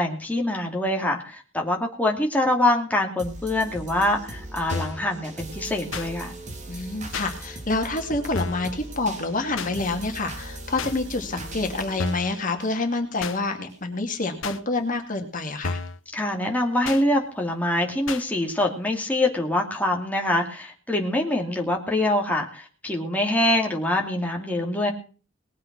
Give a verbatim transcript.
แหล่งที่มาด้วยค่ะแต่ว่าก็ควรที่จะระวังการปนเปื้อนหรือว่าอ่าหลังหั่นเนี่ยเป็นพิเศษด้วยค่ะ อืมค่ะแล้วถ้าซื้อผลไม้ที่ปอกหรือว่าหั่นไว้แล้วเนี่ยค่ะพอจะมีจุดสังเกตอะไรไหมอะคะเพื่อให้มั่นใจว่าเนี่ยมันไม่เสี่ยงปนเปื้อนมากเกินไปอะค่ะค่ะแนะนำว่าให้เลือกผลไม้ที่มีสีสดไม่ซีดหรือว่าคล้ำนะคะกลิ่นไม่เหม็นหรือว่าเปรี้ยวค่ะผิวไม่แห้งหรือว่ามีน้ำเยิ้มด้วย